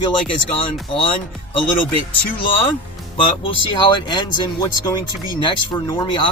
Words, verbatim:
feel like it's gone on a little bit too long, but we'll see how it ends and what's going to be next for Normie